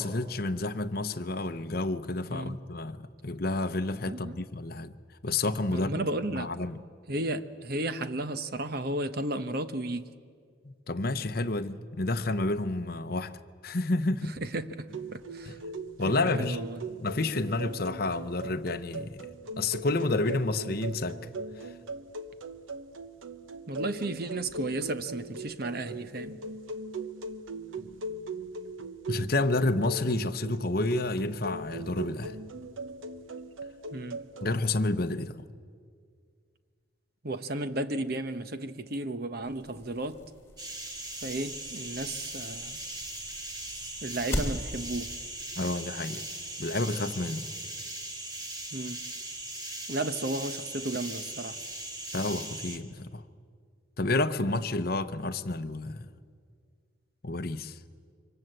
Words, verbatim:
زهقتش من زحمة مصر بقى والجو وكده، مم. فقلت بقى اجيب لها فيلا في حتة نظيفة ولا حاجة. بس هو كان ما انا مدرب بقول لك، عالمي. هي هي حلها الصراحة هو يطلق مراته ويجي. طب ماشي، حلوة دي، ندخل ما بينهم واحدة. والله ما فيش اه. ما فيش في دماغي بصراحة مدرب يعني. اصل كل المدربين المصريين سك. والله في في ناس كويسة بس ما تمشيش مع الأهلي، فاهم. مش هتلاقي مدرب مصري شخصيته قوية ينفع يدرب الأهلي مم. غير حسام البدري طبعا. وحسام البدري بيعمل مشاكل كتير وبيبقى عنده تفضيلات، فايه الناس آه، اللعيبة ما بتحبوش. اه دي حقيقة، اللعيبة بتخاف منه. مم. لا بس هو هو شخصيته جامدة الصراحة. لا هو خطير بصراحة. طب ايه رأيك في الماتش اللي هو كان أرسنال و... وباريس؟